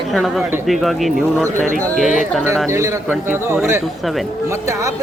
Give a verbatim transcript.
ಕ್ಷಣದ ಸುದ್ದಿಗಾಗಿ ನೀವು ನೋಡ್ತಾ ಇರಿ K A Kannada news twenty four into seven.